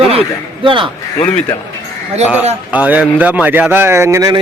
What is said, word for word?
മൂന്ന് വിറ്റാ. എന്താ മര്യാദ എങ്ങനെയാണ്?